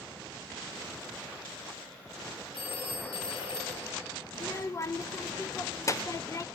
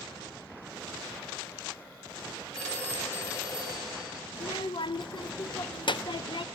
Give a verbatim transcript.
wonderful people subscribe, like,